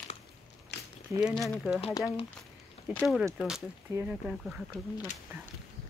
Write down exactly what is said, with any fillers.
뒤에는 그 화장 이쪽으로 또 뒤에는 그냥 그 그건가 보다.